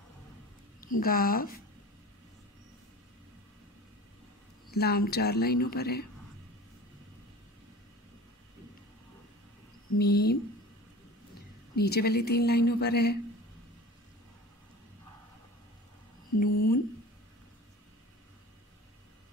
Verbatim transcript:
गाफ लाम चार लाइनों पर है। मीम नीचे वाली तीन लाइनों पर है। नून